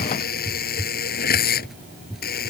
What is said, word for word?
(no speech)